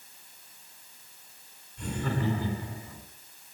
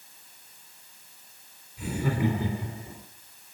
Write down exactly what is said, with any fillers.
(no speech)